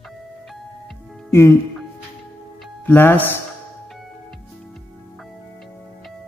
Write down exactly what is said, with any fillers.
U plus